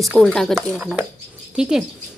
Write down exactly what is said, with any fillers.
इसको उल्टा करके रखना है, ठीक है।